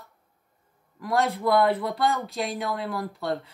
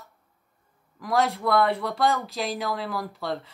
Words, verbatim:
Moi, je vois, je vois pas où il y a énormément de preuves.